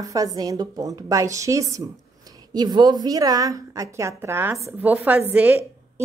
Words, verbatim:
fazendo ponto baixíssimo e vou virar aqui atrás, vou fazer